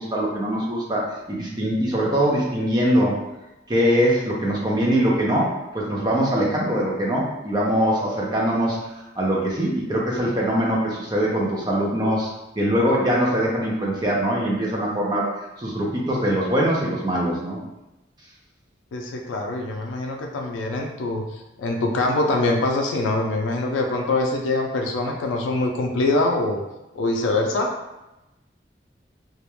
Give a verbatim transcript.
lo que no nos gusta, y, y sobre todo distinguiendo qué es lo que nos conviene y lo que no, pues nos vamos alejando de lo que no y vamos acercándonos a lo que sí, y creo que es el fenómeno que sucede con tus alumnos, que luego ya no se dejan influenciar, ¿no? Y empiezan a formar sus grupitos de los buenos y los malos, ¿no? Sí, sí, claro, y yo me imagino que también en tu, en tu campo también pasa así, ¿no? Me imagino que de pronto a veces llegan personas que no son muy cumplidas o, o viceversa.